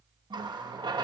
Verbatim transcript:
(no speech)